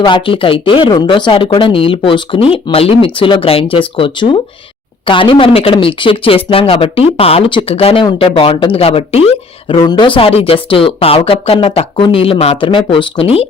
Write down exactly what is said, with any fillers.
వాటికైతే రెండోసారి కూడా నీళ్లు పోసుకుని మళ్ళీ మిక్సీలో గ్రైండ్ చేసుకోవచ్చు. కానీ మనం ఇక్కడ మిల్క్ షేక్ చేస్తున్నాం కాబట్టి పాలు చిక్కగానే ఉంటే బాగుంటుంది కాబట్టి రెండోసారి జస్ట్ పావు కప్ కన్నా తక్కువ నీళ్లు మాత్రమే పోసుకుని